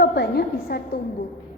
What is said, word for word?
Jawabannya bisa tumbuh.